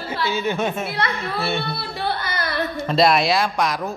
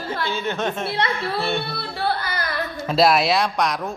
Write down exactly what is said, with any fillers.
Ini dulu. Bismillah dulu doa. Ada ayam, paru,